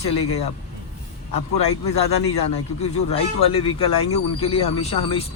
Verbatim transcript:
चले गए आप आपको राइट में ज़्यादा नहीं जाना है, क्योंकि जो राइट वाले व्हीकल आएंगे उनके लिए हमेशा हमें